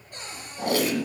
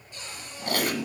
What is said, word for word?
(no speech)